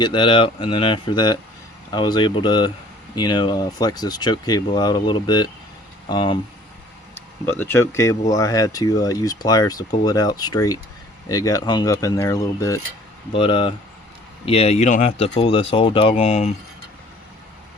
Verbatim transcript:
get that out, and then after that I was able to, you know, uh, flex this choke cable out a little bit. Um, but the choke cable, I had to uh, use pliers to pull it out straight. It got hung up in there a little bit, but uh, yeah, you don't have to pull this whole doggone